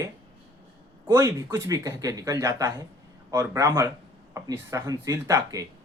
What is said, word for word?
कोई भी कुछ भी कह के निकल जाता है और ब्राह्मण अपनी सहनशीलता के